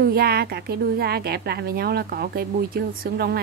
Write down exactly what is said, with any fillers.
Đùi gà, các cái đùi gà ghép lại với nhau là có cái bùi chứa xương rồng này.